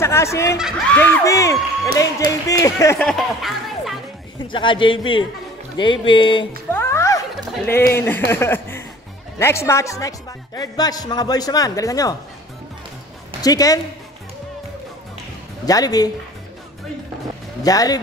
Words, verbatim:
Tsaka si J B. Wala yung J B. Tsaka J B. J B. Elaine. Next batch, next batch. Third batch, mga boys naman. Galingan nyo. Chicken. Jollibee. Jollibee.